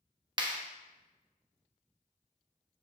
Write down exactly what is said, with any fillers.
(no speech)